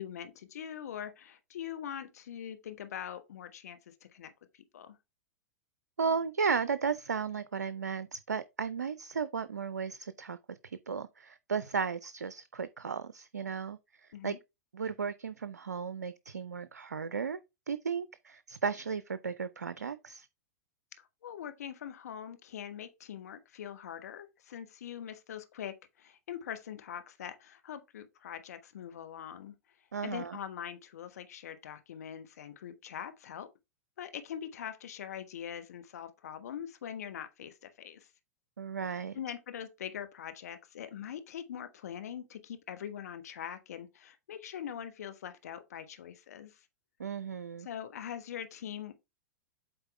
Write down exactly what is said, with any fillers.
you meant to do, or do you want to think about more chances to connect with people? Well, yeah, that does sound like what I meant, but I might still want more ways to talk with people besides just quick calls, you know? Like, hmm would working from home make teamwork harder, do you think? Especially for bigger projects? Well, working from home can make teamwork feel harder since you miss those quick in person talks that help group projects move along. And then Uh-huh. online tools like shared documents and group chats help, but it can be tough to share ideas and solve problems when you're not face to face. And Right. then for those bigger projects, it might take more planning to keep everyone on track and make sure no one feels left out by choices. Mm-hmm. So, has your team